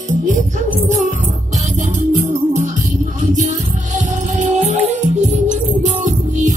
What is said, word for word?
(no speech)